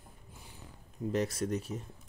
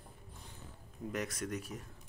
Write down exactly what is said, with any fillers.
Back से देखिए।